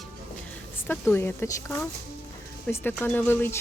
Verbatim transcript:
Статуеточка. Ось така невеличка.